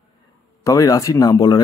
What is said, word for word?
তবে রাশির নাম বলার